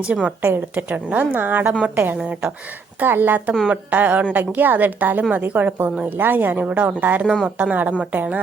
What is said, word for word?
അഞ്ച് മുട്ട എടുത്തിട്ടുണ്ട്. നാടൻ മുട്ടയാണ് കേട്ടോ. അല്ലാത്ത മുട്ട ഉണ്ടെങ്കിൽ അതെടുത്താലും മതി, കുഴപ്പമൊന്നുമില്ല. ഞാനിവിടെ ഉണ്ടായിരുന്ന മുട്ട നാടൻ മുട്ടയാണ്.